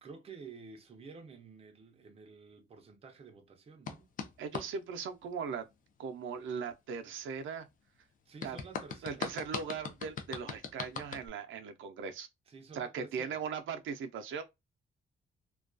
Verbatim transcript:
Creo que subieron en el, en el porcentaje de votación, ¿no? Ellos siempre son como la, como la tercera, sí, la, son la tercera. El tercer lugar de, de los escaños en, la, en el Congreso. Sí, o sea, que tienen una participación